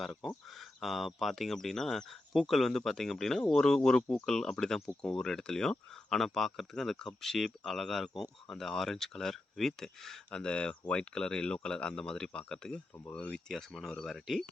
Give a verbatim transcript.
இருக்கும். பார்த்திங்க அப்படின்னா பூக்கள் வந்து பார்த்திங்க அப்படின்னா ஒரு ஒரு பூக்கள் அப்படி தான் பூக்கும் ஒவ்வொரு இடத்துலையும். ஆனால் பார்க்குறதுக்கு அந்த கப் ஷேப் அழகாக இருக்கும். அந்த ஆரஞ்சு கலர் வித் அந்த ஒயிட் கலர் எல்லோ கலர் அந்த மாதிரி பார்க்குறதுக்கு ரொம்பவே வித்தியாசமான ஒரு வெரைட்டி.